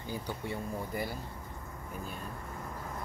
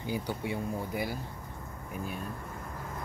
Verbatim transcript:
Ito po yung model. Ganyan.